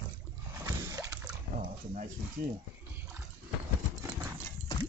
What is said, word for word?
Oh, that's a nice one too.